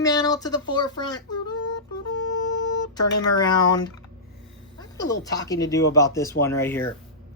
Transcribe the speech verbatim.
Mantle to the forefront. Turn him around. I got a little talking to do about this one right here.